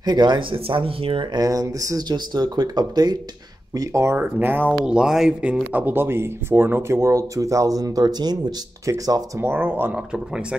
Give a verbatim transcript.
Hey guys, it's Ani here, and this is just a quick update. We are now live in Abu Dhabi for Nokia World two thousand thirteen, which kicks off tomorrow on October twenty-second.